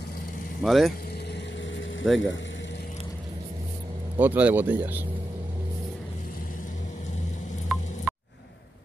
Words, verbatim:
¿Vale? Venga. Otra de botellas.